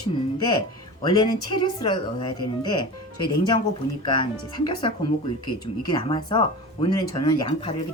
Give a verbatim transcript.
주시는데 원래는 채를 썰어 넣어야 되는데 저희 냉장고 보니까 이제 삼겹살 구워 먹고 이렇게 좀 이게 남아서 오늘은 저는 양파를